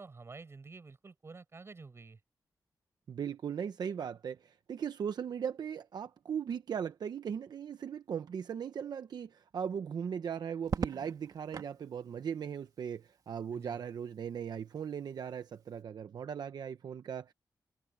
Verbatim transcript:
तो हमारी ज़िंदगी बिल्कुल कोरा कागज़ हो गई है। बिल्कुल, नहीं सही बात है। देखिए सोशल मीडिया पे आपको भी क्या लगता है कि कहीं न कहीं ये सिर्फ़ एक कॉम्पिटिशन नहीं चल रहा कि अ, वो घूमने जा रहा है, वो अपनी लाइफ़ दिखा रहा है जहाँ पे बहुत मज़े में है, उस पे अ, वो जा रहा जी। है रोज़ नए-नए आईफ़ोन लेने जा रहा है, सत्रह का अगर मॉडल आ गया आईफ़ोन का,